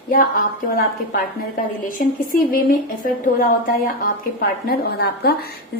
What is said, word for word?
या आपके और आपके पार्टनर का रिलेशन किसी वे में इफेक्ट हो रहा होता है, या आपके पार्टनर और आपका